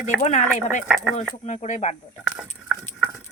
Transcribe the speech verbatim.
দেবো, নাহলে এভাবে শুকনো করে বাটবো এটা।